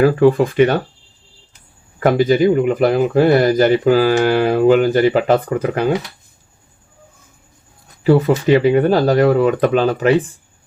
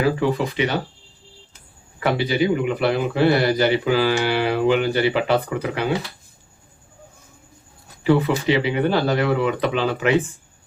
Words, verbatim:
Two fifty தான். கம்பி ஜரி உள்ளுக்குள்ள ஃபுல்லாகவே உங்களுக்கு ஜரி உகல் ஜரி பட்டாஸ் கொடுத்துருக்காங்க. டூ ஃபிஃப்டி அப்படிங்கிறது நல்லாவே ஒரு ஒர்த்தபிளான ப்ரைஸ்.